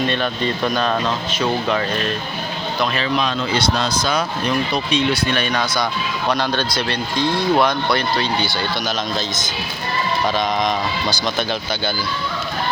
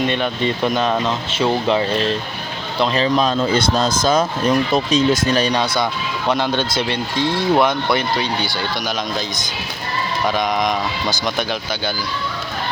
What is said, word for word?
nila dito na ano, sugar eh, itong Hermano is nasa, yung two kilos nila ay nasa one seventy-one point two zero. So ito na lang guys, para mas matagal-tagal.